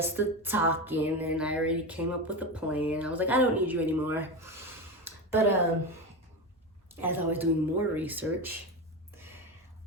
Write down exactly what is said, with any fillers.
the talking, and I already came up with a plan. I was like, I don't need you anymore. But um, as I was doing more research,